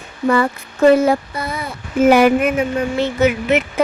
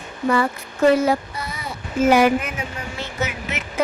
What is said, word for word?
Max ko la pa. Wala na na mami, gulbit